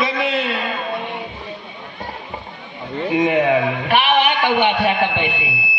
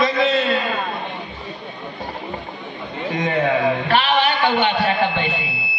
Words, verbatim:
ले आ ले का कौआ था कब बैसे